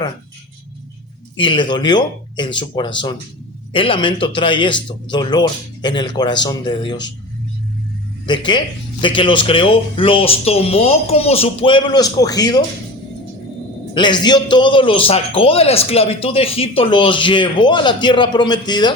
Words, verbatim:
y le dolió en su corazón. El lamento trae esto, dolor en el corazón de Dios. ¿De qué? De que los creó, los tomó como su pueblo escogido, les dio todo, los sacó de la esclavitud de Egipto, los llevó a la tierra prometida.